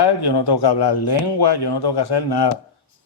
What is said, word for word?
yo no tengo que hablar lengua, yo no tengo que hacer nada.